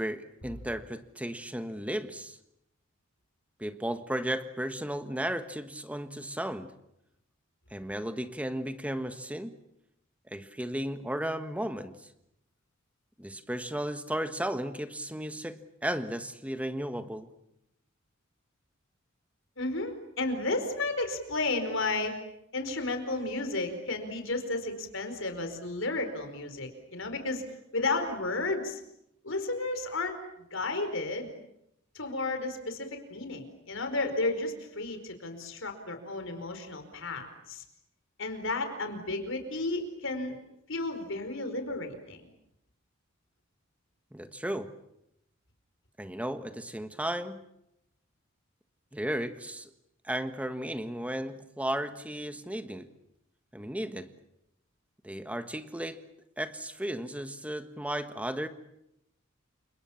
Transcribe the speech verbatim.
where interpretation lives. People project personal narratives onto sound. A melody can become a scene, a feeling, or a moment. This personal storytelling keeps music endlessly renewable. Mm-hmm. And this might explain why instrumental music can be just as expensive as lyrical music, you know, because without words, listeners aren't guided toward a specific meaning. You know, they're they're just free to construct their own emotional paths. And that ambiguity can feel very liberating. That's true. And you know, at the same time, lyrics anchor meaning when clarity is needed. I mean, needed. They articulate experiences that might other